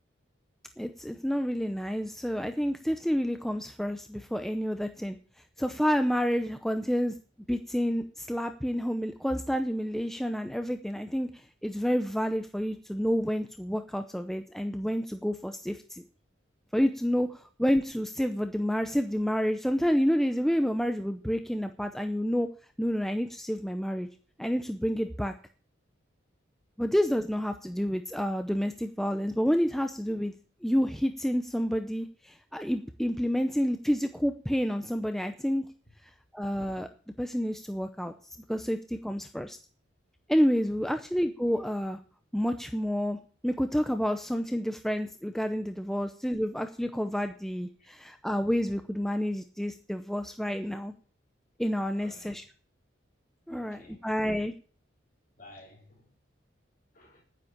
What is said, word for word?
It's it's not really nice. So I think safety really comes first before any other thing. So far a marriage contains beating, slapping, humil- constant humiliation and everything, I think it's very valid for you to know when to walk out of it and when to go for safety. For you to know when to save for the marriage, save the marriage. Sometimes you know there's a way your marriage will be breaking apart and you know, no, no, no, I need to save my marriage. I need to bring it back. But this does not have to do with uh, domestic violence. But when it has to do with you hitting somebody, uh, imp- implementing physical pain on somebody, I think uh, the person needs to work out because safety comes first. Anyways, we'll actually go uh, much more. We could talk about something different regarding the divorce. Since we've actually covered the uh, ways we could manage this divorce right now in our next session. All right. Bye. Bye.